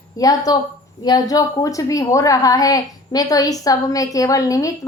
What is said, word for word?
यह तो यह जो कुछ भी हो रहा है मैं तो इस सब में केवल निमित्त